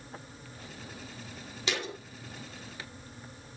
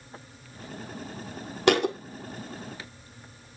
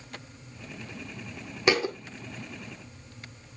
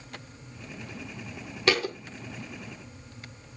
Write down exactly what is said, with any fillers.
(no speech)